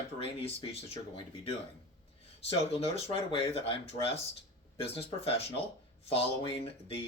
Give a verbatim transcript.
contemporaneous speech that you're going to be doing. So you'll notice right away that I'm dressed business professional, following the